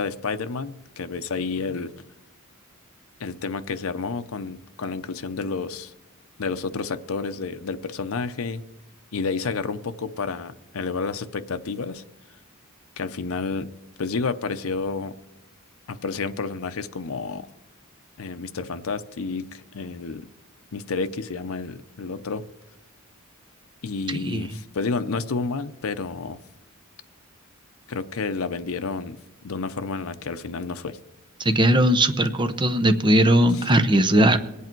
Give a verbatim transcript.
de Spider-Man, que ves ahí el, el tema que se armó con, con la inclusión de los, de los otros actores de- del personaje, y de ahí se agarró un poco para elevar las expectativas, que al final, pues digo, apareció, aparecieron personajes como eh, míster Fantastic, el míster X se llama el, el otro, y Sí. pues digo, no estuvo mal, pero creo que la vendieron de una forma en la que al final no fue. Se quedaron súper cortos donde pudieron arriesgar.